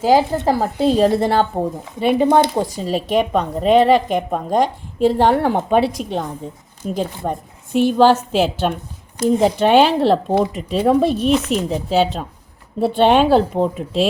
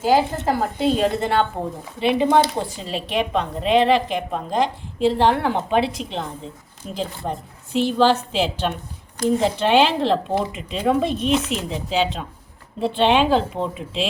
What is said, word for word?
தேற்றத்தை மட்டும் எழுதுனா போதும். ரெண்டு மார்க் கொஸ்டினில் கேட்பாங்க, ரேராக கேட்பாங்க, இருந்தாலும் நம்ம படிச்சுக்கலாம். அது இங்கே இருக்கு பாரு, சீவாஸ் தேற்றம். இந்த ட்ரையாங்கிளை போட்டுட்டு, ரொம்ப ஈஸி இந்த தேற்றம். இந்த ட்ரையாங்கிள் போட்டுட்டு